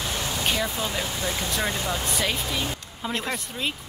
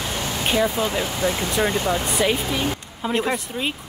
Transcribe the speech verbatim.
careful. They're very concerned about safety. How many it cars? Three